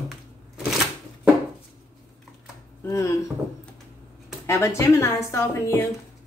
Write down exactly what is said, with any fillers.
Mm. Have a Gemini stalking you.